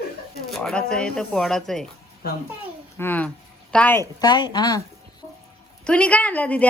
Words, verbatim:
कोडाचं आहे तर कोडाचं आहे. हा टाय टाय हा तुम्ही काय आणला दिदी?